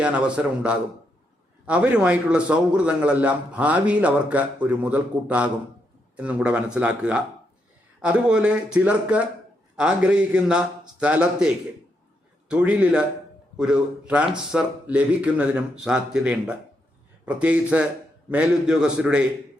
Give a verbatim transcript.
ചെയ്യാൻ അവസരം ഉണ്ടാകും. അവരുമായിട്ടുള്ള സൗഹൃദങ്ങളെല്ലാം ഭാവിയിൽ അവർക്ക് ഒരു മുതൽക്കൂട്ടാകും എന്നും കൂടെ മനസ്സിലാക്കുക. അതുപോലെ ചിലർക്ക് ആഗ്രഹിക്കുന്ന സ്ഥലത്തേക്ക് തൊഴിലിൽ ഒരു ട്രാൻസ്ഫർ ലഭിക്കുന്നതിനും സാധ്യതയുണ്ട്. പ്രത്യേകിച്ച് മേലുദ്യോഗസ്ഥരുടെ